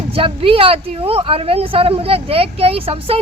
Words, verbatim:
जब भी आती हूँ अरविंद सर मुझे देख के ही सबसे